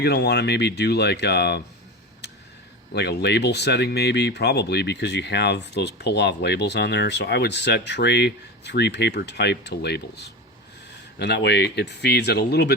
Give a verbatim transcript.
You're gonna want to maybe do like a, like a label setting, maybe, probably, because you have those pull-off labels on there. So I would set tray three paper type to labels, and that way it feeds at a little bit